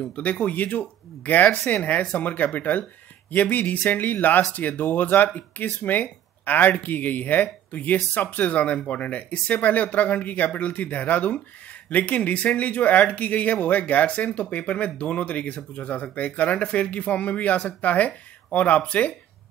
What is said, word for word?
तो देखो ये जो गैरसेन है समर कैपिटल, ये भी रिसेंटली लास्ट ईयर दो हज़ार इक्कीस में ऐड की गई है, तो ये सबसे ज्यादा इंपॉर्टेंट है। इससे पहले उत्तराखंड की कैपिटल थी देहरादून, लेकिन रिसेंटली जो ऐड की गई है वो है गैरसेन। तो पेपर में दोनों तरीके से पूछा जा सकता है, करंट अफेयर की फॉर्म में भी आ सकता है और आपसे